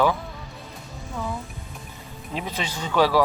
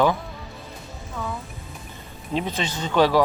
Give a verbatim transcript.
No. Niby coś zwykłego,